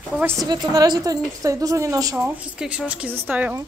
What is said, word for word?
Bo właściwie to na razie to oni tutaj dużo nie noszą. Wszystkie książki zostają.